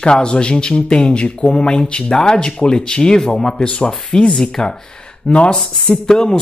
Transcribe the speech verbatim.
caso a gente entende como uma entidade coletiva, uma pessoa física, nós citamos